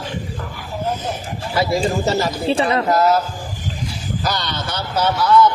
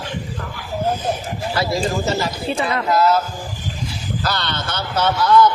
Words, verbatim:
ให้เจ๊ไม่รู้จะหนักสิครับอ่าครับครับ